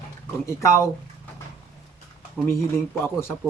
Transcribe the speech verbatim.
Kung ikaw, humihiling po ako sa